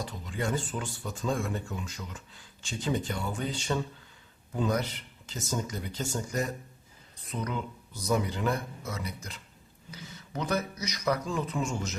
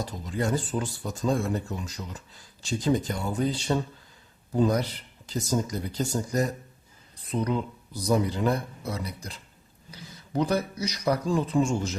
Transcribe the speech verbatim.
olur. Yani soru sıfatına örnek olmuş olur. Çekim eki aldığı için bunlar kesinlikle ve kesinlikle soru zamirine örnektir. Burada üç farklı notumuz olacak.